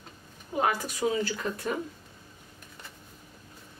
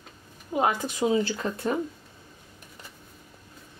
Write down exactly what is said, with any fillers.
Bu artık sonuncu katım.